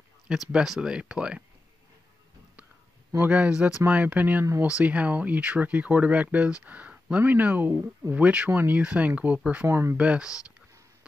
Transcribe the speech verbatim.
it's best that they play. Well, guys, that's my opinion. We'll see how each rookie quarterback does. Let me know which one you think will perform best